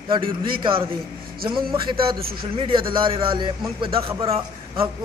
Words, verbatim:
دا ډېر لوی کار دی. زموږ مخې ته د سوشل میډیا د لارې راغلی، موږ په دا خبره